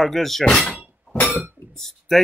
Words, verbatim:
Arkadaşlar stay